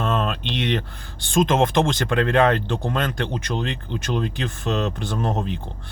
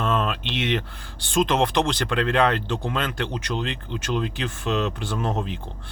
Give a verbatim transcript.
А, і суто в автобусі перевіряють документи у чоловік, у чоловіків призовного віку.